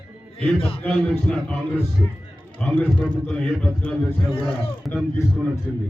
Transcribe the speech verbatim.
ఏ పథకాలు తెచ్చినా కాంగ్రెస్ కాంగ్రెస్ ప్రభుత్వం ఏ పథకాలు తెచ్చినా కూడా చట్టం తీసుకొని వచ్చింది.